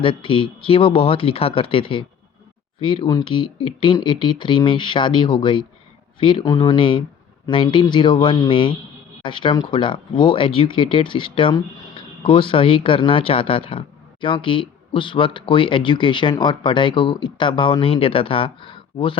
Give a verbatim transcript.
आदत थी कि वो बहुत लिखा करते थे। फिर उनकी अठारह सौ तिरासी में शादी हो गई। फिर उन्होंने उन्नीस सौ एक में आश्रम खोला। वो एजुकेटेड सिस्टम को सही करना चाहता था, क्योंकि उस वक्त कोई एजुकेशन और पढ़ाई को इतना भाव नहीं देता था। वो